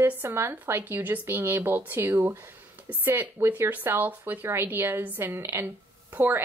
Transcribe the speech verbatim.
this a month, like you just being able to sit with yourself, with your ideas, and, and pour